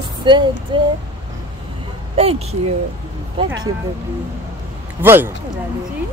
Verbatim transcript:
said, uh, thank you. Thank you, baby. Vai.